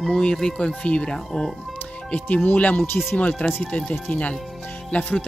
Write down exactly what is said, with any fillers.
muy rico en fibra o estimula muchísimo el tránsito intestinal. La fruta